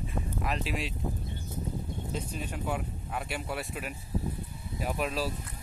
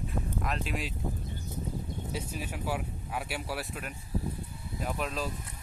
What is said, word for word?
ultimate destination for R K M college students। यहाँ पर लोग